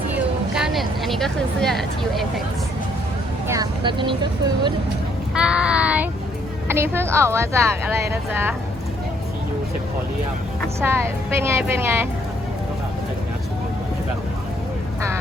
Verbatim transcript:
ที ยู เก้าสิบเอ็ด อันนี้ก็คือเสื้อ ที ยู Apex อย่างแล้วก็นี้ก็ฟู้ด Hi อันนี้เพิ่งออกมาจากอะไรนะจ๊ะ ที ยู Seporium ใช่เป็นไงเป็นไง